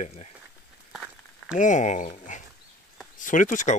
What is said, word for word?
ね。もう、それとしか